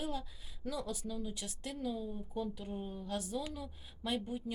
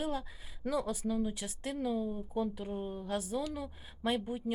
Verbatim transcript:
Ну, основну частину контуру газону майбутнього